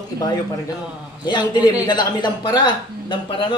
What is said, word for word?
Ibayo, parang gano'n. Oh. Eh, ang dilim, dinala kami lampara. Lampara na.